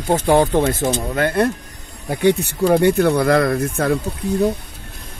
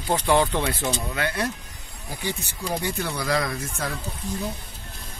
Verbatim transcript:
Un po' storto, ma insomma, vabbè, eh? La Katie sicuramente dovrà andare a raddrizzare un pochino.